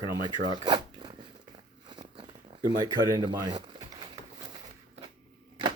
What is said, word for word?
working on my truck. It might cut into my